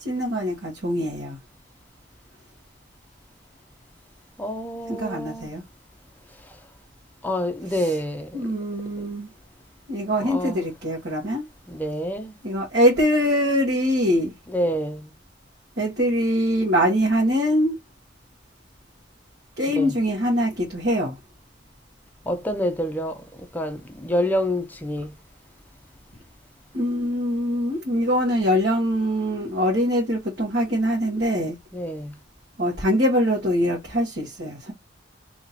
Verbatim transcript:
찢는 거니까 종이에요. 어... 생각 안 나세요? 아, 네. 음, 이거 힌트 어... 드릴게요, 그러면. 네. 이거 애들이, 네. 애들이 많이 하는 게임 네. 중에 하나이기도 해요. 어떤 애들요? 그러니까 연령층이. 음, 이거는 연령 어린애들 보통 하긴 하는데, 네. 어, 단계별로도 이렇게 할 수 있어요.